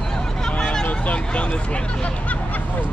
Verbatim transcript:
Uh, no, down, down this way.